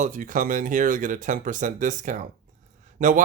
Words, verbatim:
If you come in here, you'll get a ten percent discount. Now, why